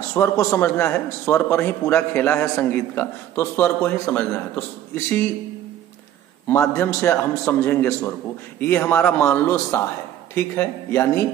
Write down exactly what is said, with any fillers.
स्वर को समझना है, स्वर पर ही पूरा खेला है संगीत का, तो स्वर को ही समझना है। तो इसी माध्यम से हम समझेंगे स्वर को। ये हमारा मान लो सा है, ठीक है, यानी